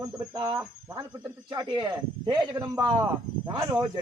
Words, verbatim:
ಅಂತ ಬಿತ್ತ ನಾನು ಕೊಟ್ಟಂತ ಚಾಟಿ ಹೇ ಜಗದಂಬಾ ನಾನು